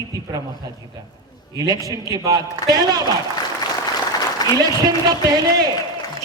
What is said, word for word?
तिपरा था जीता। इलेक्शन के बाद पहला बार, इलेक्शन का पहले